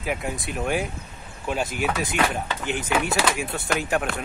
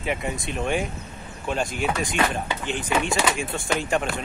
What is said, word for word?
Acá en Siloé, con la siguiente cifra, dieciséis mil setecientos treinta personas.